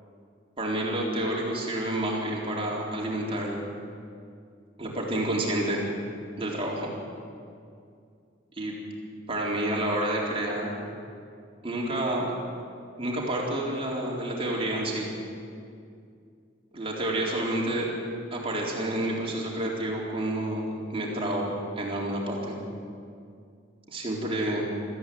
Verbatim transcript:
Para mí lo teórico sirve más bien para alimentar la parte inconsciente del trabajo. Y para mí a la hora de crear, nunca, nunca parto de la, de la teoría en sí. La teoría solamente aparece en mi proceso creativo cuando me trabo en alguna parte. Siempre